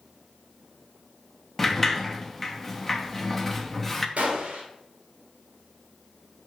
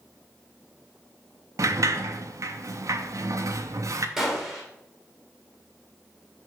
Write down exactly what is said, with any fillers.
(no speech)